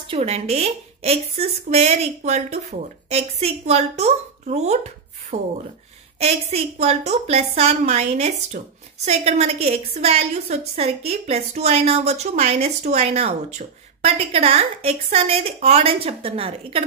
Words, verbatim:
చూడండి x square equal to four, x equal to root four, x equal to plus are minus two. So ఇక్కడ మనకి x values వచ్చేసరికి plus two అయినా అవ్వచ్చు, minus two అయినా అవ్వచ్చు. బట్ ఇక్కడ x అనేది ఆడ్ అని చెప్తున్నారు. ఇక్కడ